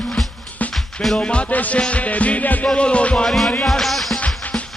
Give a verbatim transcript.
Pero más decente, dile a todos los marinas